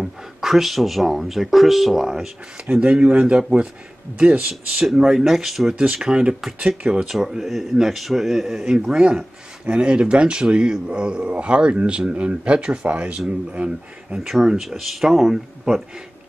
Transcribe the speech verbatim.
crystal zones. They crystallize, and then you end up with this sitting right next to it, this kind of particulates or next to it in granite, and it eventually uh, hardens and, and petrifies and, and and turns stone. But